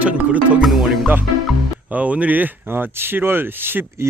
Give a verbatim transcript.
부천 그루터기 농원입니다. 어, 오늘이 어, 칠월 십이일